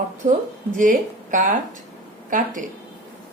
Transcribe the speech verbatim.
অর্থ যে কাঠ কাটে।